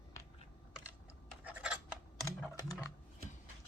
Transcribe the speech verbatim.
(no speech)